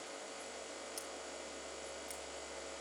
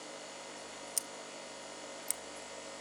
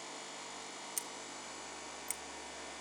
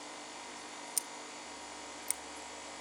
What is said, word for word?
(no speech)